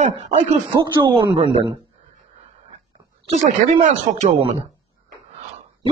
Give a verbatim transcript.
I could have fucked your woman, Brendan. Just like every man's fucked your woman.